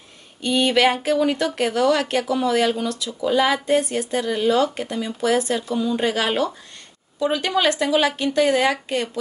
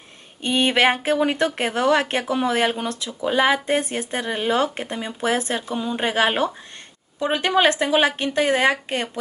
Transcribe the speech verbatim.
Y vean qué bonito quedó. Aquí acomodé algunos chocolates y este reloj que también puede ser como un regalo. Por último les tengo la quinta idea que pues